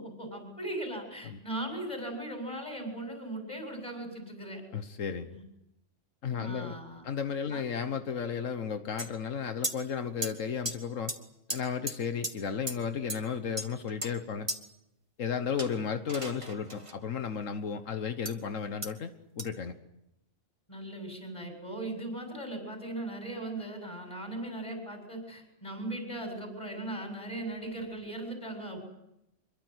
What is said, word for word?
ஓ! அப்படிங்களா? நானும் இத நம்பி ரொம்ப நாளா என் பொண்ணுக்கு முட்டையே குடுக்காம வச்சுட்டுருக்கிறேன். ஓ! சரிங்க. ஆஹ ஆ. அந்த அந்த மாரியெல்லாம் நீங்க ஏமாத்து வேலையெல்லாம் இவங்க காட்டுறதுனால, அதெல்லாம் கொஞ்சம் நமக்கு தெரிய ஆரம்பிச்சதுக்கப்புறம், நான் வந்துட்டு சரி, இதெல்லாம் இவங்க வந்துட்டு என்னென்னமோ வித்தியாசமா சொல்லிட்டே இருப்பாங்க. எதா இருந்தாலும் ஒரு மருத்துவர் வந்து சொல்லட்டும். அப்புறமா நம்ம நம்புவோம். அதுவரைக்கும் எதுவும் பண்ண வேண்டாம்ன்னு சொல்லிட்டு வுட்டுட்டேங்க. நல்ல விஷயம் தான். இப்போ இது மாத்திரம் இல்ல. பார்த்தீங்கன்னா, நெறைய வந்து நான் நானுமே நெறைய பார்த்து நம்பிட்டு அதுக்கப்புறம் என்னன்னா, நெறைய நடிகர்கள் இறந்துட்டாங்க.